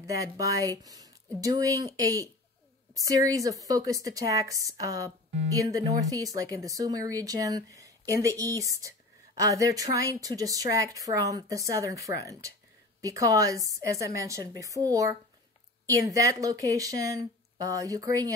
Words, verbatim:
that by doing a series of focused attacks uh, in the northeast, like in the Sumy region, in the east, uh, they're trying to distract from the southern front. Because, as I mentioned before, in that location, uh, Ukrainian